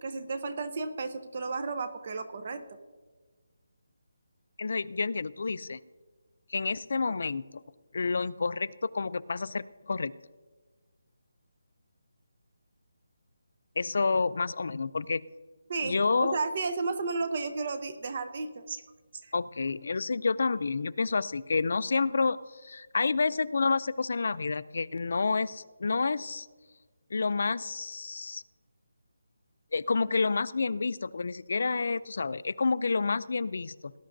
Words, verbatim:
que si te faltan cien pesos, tú te lo vas a robar porque es lo correcto. Entonces, yo entiendo, tú dices que en este momento lo incorrecto como que pasa a ser correcto. Eso más o menos, porque sí, yo... o sea, sí, eso es más o menos lo que yo quiero dejar dicho. Ok, entonces yo también, yo pienso así, que no siempre... Hay veces que uno va a hacer cosas en la vida que no es, no es lo más... Eh, como que lo más bien visto, porque ni siquiera es, tú sabes, es como que lo más bien visto.